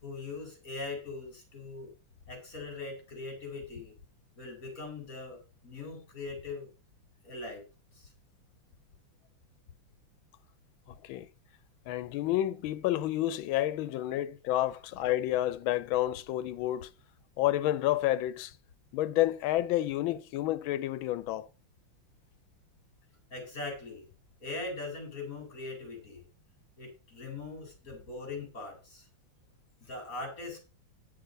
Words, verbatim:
who use A I tools to accelerate creativity will become the new creative elites. Okay. And you mean people who use A I to generate drafts, ideas, background, storyboards, or even rough edits, but then add their unique human creativity on top? Exactly. A I doesn't remove creativity, it removes the boring parts. The artist